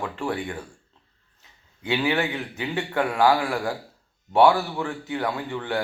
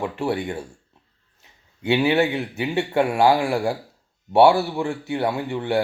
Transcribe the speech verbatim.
பட்டு வருகிறது. இந்நிலையில் திண்டுக்கல் நாகநகர் பாரதிபுரத்தில் அமைந்துள்ள